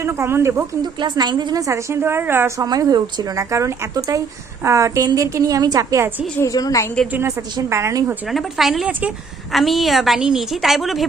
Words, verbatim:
জন্য কমন দেবো, কিন্তু ক্লাস নাইনদের জন্য সাজেশন দেওয়ার সময় হয়ে উঠছিল না, কারণ এতটাই টেনদেরকে নিয়ে আমি চাপে আছি, সেই জন্য নাইনদের জন্য সাজেশন বানানোই হচ্ছিল না। বাট ফাইনালি আজকে আমি বানিয়ে নিয়েছি, তাই বলে